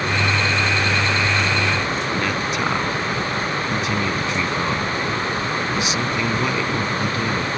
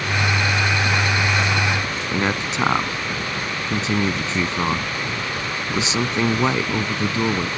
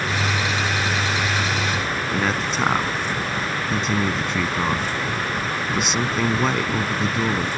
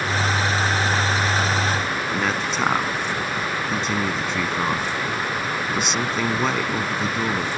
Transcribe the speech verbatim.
And at the top, continued the tree call, was something white over the door.